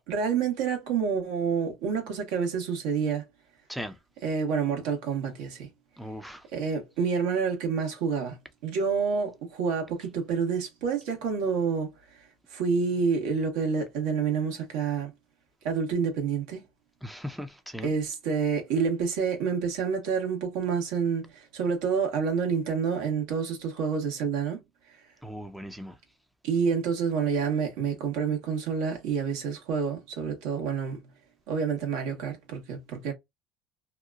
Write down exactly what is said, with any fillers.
realmente era como una cosa que a veces sucedía. Sí. Eh, bueno, Mortal Kombat y así. Uf. Eh, mi hermano era el que más jugaba. Yo jugaba poquito, pero después, ya cuando fui lo que le denominamos acá adulto independiente, Sí. este, y le empecé, me empecé a meter un poco más en, sobre todo hablando de Nintendo, en todos estos juegos de Zelda, ¿no? Uy, buenísimo. Y entonces, bueno, ya me, me compré mi consola y a veces juego, sobre todo, bueno, obviamente Mario Kart, porque, porque